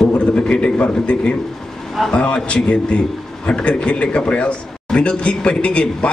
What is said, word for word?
Over the wicket एक बार फिर देखें, अच्छी गेंद थी, हटकर खेलने का प्रयास। विनोद की पहली गेंद